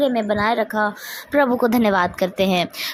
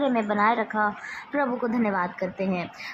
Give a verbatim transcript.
में बनाए रखा प्रभु को धन्यवाद करते हैं।